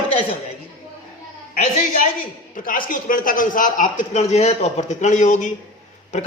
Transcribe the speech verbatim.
कैसे हो जाएगी? ऐसे ही जाएगी। प्रकाश की उत्प्रेरणता के अनुसार आपतित किरण जो है तो अपवर्तित किरण ये होगी।